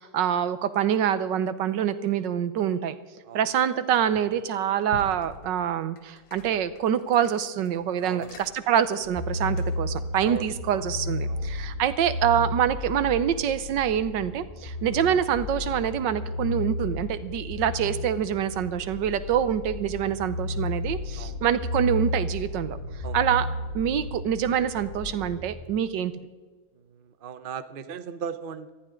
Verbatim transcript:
ఆహ్, ఒక పని గాదు వంద పనులు నెత్తి మీద ఉంటూ ఉంటాయి. అవును. ప్రశాంతత అనేది చాలా ఆహ్, అంటే కొనుక్కోవాల్సొస్తుంది ఒక విధంగా. అవును. కష్టపడాల్సొస్తుంది ఆ ప్రశాంతత కోసం. టైం అవును. తీసుకోవాల్సొస్తుంది. అయితే ఆహ్, మనకి మనం ఎన్ని చేసినా ఏంటంటే, నిజమైన సంతోషం అనేది మనకి కొన్ని ఉంటుంది. అంటే ది ఇలా చేస్తే నిజమైన సంతోషం, వీళ్ళతో ఉంటే నిజమైన సంతోషం అనేది అవును. మనకి కొన్ని ఉంటాయి జీవితంలో. అవును. అలా మీకు నిజమైన సంతోషం అంటే మీకేంటిది? హ్మ్. అవును. నాకు నిజమైన సంతోషం అంటే